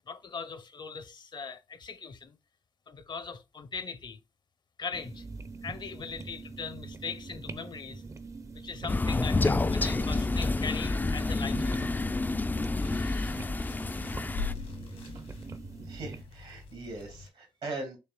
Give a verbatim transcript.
not because of flawless uh, execution, but because of spontaneity, courage, and the ability to turn mistakes into memories, which is something I Doubt. personally carry as a life lesson. Yes, and